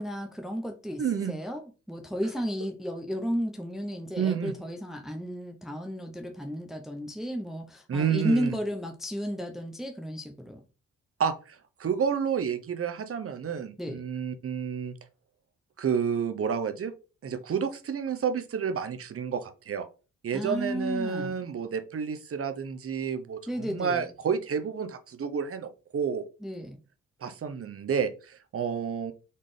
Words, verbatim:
나 그런 것도 음음. 있으세요? 뭐 더 이상 이 여 요런 종류는 인제 앱을 음음. 더 이상 안 다운로드를 받는다든지 뭐 어 있는 음. 거를 막 지운다든지 그런 식으로. 아 그걸로 얘기를 하자면은 네. 음 그 뭐라고 하지? 이제 구독 스트리밍 서비스를 많이 줄인 것 같아요. 아. 예전에는 뭐 넷플릭스라든지 뭐 정말 네네네. 거의 대부분 다 구독을 해 놓고 네. 봤었는데 어